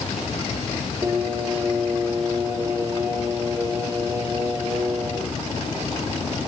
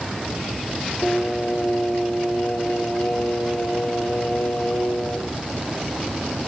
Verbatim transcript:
(no speech)